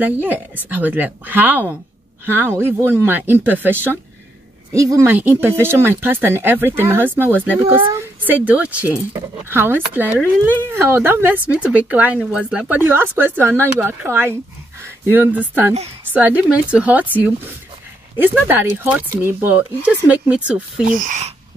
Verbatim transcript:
that yes. I was like, how? How? Even my imperfection, even my imperfection, my past and everything. My husband was like, because say Dochi. I was like, really? Oh, that messed me to be crying. It was like, but you asked questions and now you are crying. You understand? So I didn't mean to hurt you. It's not that it hurts me, but it just makes me to feel